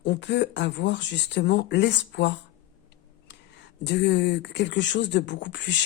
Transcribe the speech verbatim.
on peut avoir justement l'espoir de quelque chose de beaucoup plus